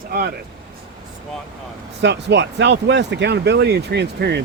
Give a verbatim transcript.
Audit. SWAT Audit. So, SWAT, Southwest Accountability and Transparency.